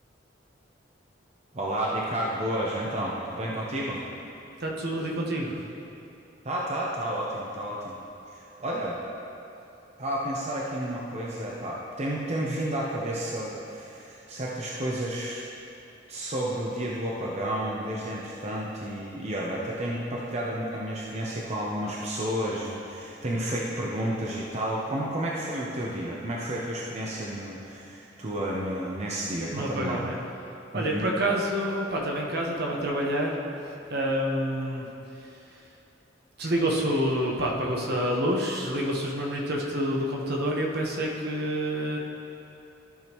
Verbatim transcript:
Olá, Ricardo, boas, então, tudo bem contigo? Está tudo aí contigo. Tá, tá, tá ótimo, tá ótimo. Olha, estava a pensar aqui numa coisa, pá, tem, tem-me vindo à cabeça certas coisas sobre o dia do apagão, desde entretanto, e, e olha, até tenho partilhado a minha experiência com algumas pessoas, tenho feito perguntas e tal. Como, como é que foi o teu dia? Como é que foi a tua experiência tua nesse dia? Não Conta-me apanho, lá. né? Olha, por Uhum. acaso, pá, estava em casa, estava a trabalhar, ahm, desligou-se o, pá, apagou-se a luz, desligou-se os monitores do, do computador e eu pensei que